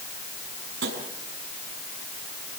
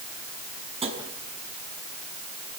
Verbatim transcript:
(no speech)